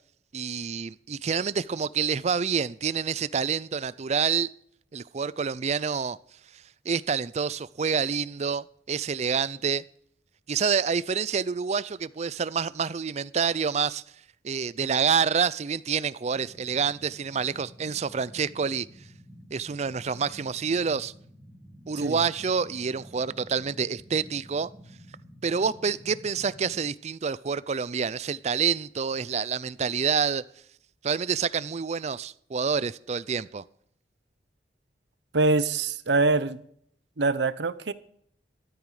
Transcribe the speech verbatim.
Y, y generalmente es como que les va bien, tienen ese talento natural. El jugador colombiano es talentoso, juega lindo, es elegante. Quizás a diferencia del uruguayo, que puede ser más, más rudimentario, más eh, de la garra, si bien tienen jugadores elegantes, sin ir más lejos, Enzo Francescoli es uno de nuestros máximos ídolos, uruguayo, sí. Y era un jugador totalmente estético. Pero vos, ¿qué pensás que hace distinto al jugador colombiano? ¿Es el talento? ¿Es la, la mentalidad? Realmente sacan muy buenos jugadores todo el tiempo. Pues, a ver, la verdad creo que